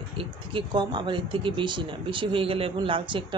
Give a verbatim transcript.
এর থেকে কম আবার এর থেকে বেশি না, বেশি হয়ে গেলে এবং লালচে একটা